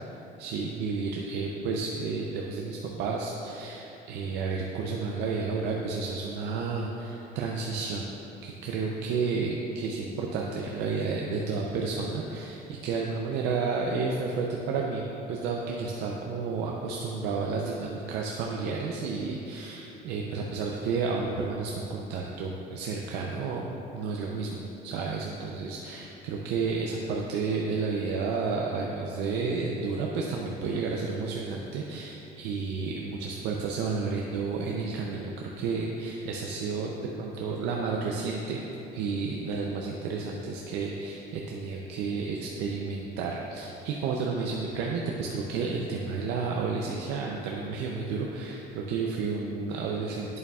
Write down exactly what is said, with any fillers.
Sí, vivir, eh, pues, eh, lejos de mis papás, eh, haber incursionado en la vida laboral, pues eso es una transición que creo que, que es importante en la vida de, de toda persona y que de alguna manera eh, fue fuerte para mí, pues dado que yo estaba como acostumbrado a las dinámicas familiares y eh, pues a pesar de que aún permanezco en contacto cercano, no es lo mismo, ¿sabes? Entonces creo que esa parte de, de la vida, además de dura, pues también puede llegar a ser emocionante y muchas puertas se van abriendo en el camino. Creo que esa ha sido de pronto la más reciente y de las más interesantes que he tenido que experimentar. Y como te lo mencioné realmente, pues creo que el tema de la adolescencia a mí también me dio muy duro. Creo que yo fui un adolescente